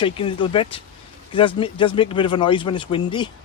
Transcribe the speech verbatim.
shaking a little bit. It does, does make a bit of a noise when it's windy.